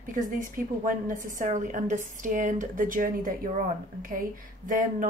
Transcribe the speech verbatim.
because these people won't necessarily understand the journey that you're on, okay? They're not